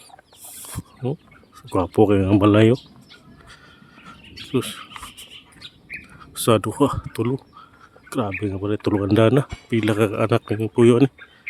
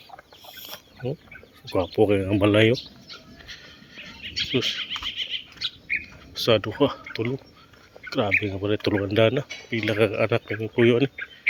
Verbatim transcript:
Oh, gwapo kayo ng malayo. Sus. Sado ka, tulo. Grabe nga pala tulungan dana. Pila ka anak ng puyo ni.